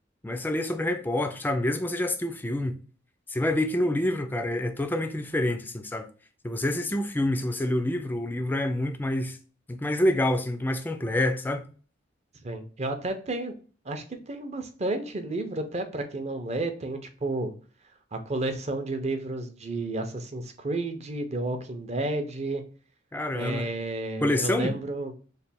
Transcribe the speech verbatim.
Começa a ler sobre Harry Potter, sabe? Mesmo que você já assistiu o filme, você vai ver que no livro, cara, é, é totalmente diferente, assim, sabe? Se você assistiu o filme, se você leu o livro, o livro é muito mais, muito mais legal, assim, muito mais completo, sabe? Sim. Eu até tenho, acho que tenho bastante livro até para quem não lê. Tenho tipo a coleção de livros de Assassin's Creed, The Walking Dead. Caramba. É, eu Coleção? lembro.